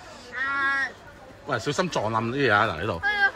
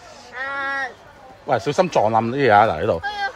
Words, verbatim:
喂，小心撞冧啲嘢啊！嗱，呢度。係啊。